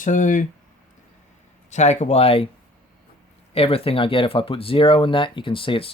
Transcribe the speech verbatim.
two, take away everything I get. If I put zero in that, you can see it's